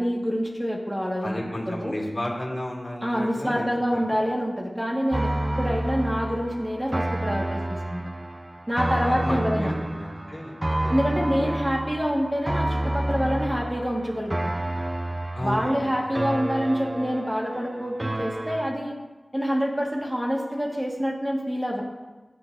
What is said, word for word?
నీ గురించి ఎప్పుడు అది కొంచెం ఆలోచించకూడదు. నిస్వార్థంగా ఉండాలి ఆ! అన్నట్టుగా మీరు నిస్వార్థంగా చెప్పారు. ఉండాలి అని ఉంటది. కానీ నేనెప్పుడైనా నా గురించి నేనే ఫస్ట్ ప్రయారిటైజ్ తీసుకుంటా. నా చాలా తర్వాత మంచి ఎవరైనా. అండి. అంటే అదే ఎందుకంటే నేను మీరు హ్యాపీగా ఉంటేనే నా చుట్టుపక్కల వాళ్ళని హ్యాపీగా ఉంచగలుగుతాను. వాళ్ళు అవునవును. హ్యాపీగా ఉండాలని చెప్పి నేను బాధపడుకుంటూ చేస్తే అది నేను వంద శాతం హానెస్ట్‌గా చేసినట్టు నేను ఫీల్ అవ్వను.